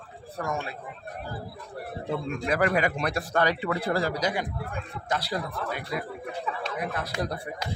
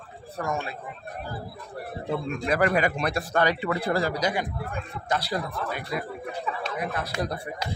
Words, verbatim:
আসসালামু আলাইকুম। তো ব্যাপার ভাইরা ঘুমাইতেছে, তার একটু পরে চলে যাবে। দেখেন তাস খেলতেছে, দেখেন তাস খেলতেছে।